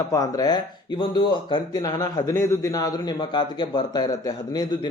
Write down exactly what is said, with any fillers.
ಅಂದ್ರೆ ಈ ಒಂದು ಕಂತಿನ ಹಣ ಹದಿನೈದು ದಿನ ಆದ್ರೂ ನಿಮ್ಮ ಖಾತೆಗೆ ಬರ್ತಾ ಇರತ್ತೆ. ಹದಿನೈದು ದಿನ